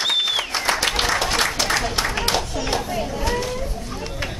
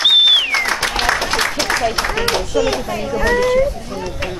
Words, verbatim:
solamente para